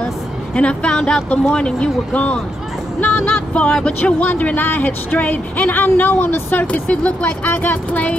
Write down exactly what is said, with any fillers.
And I found out the morning you were gone. No, not far, but you're wondering I had strayed. And I know on the surface it looked like I got played.